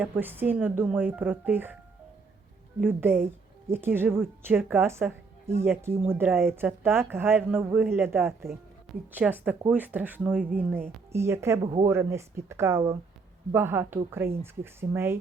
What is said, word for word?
Я постійно думаю про тих людей, які живуть в Черкасах і які мудряються так гарно виглядати під час такої страшної війни. І яке б горе не спіткало багато українських сімей,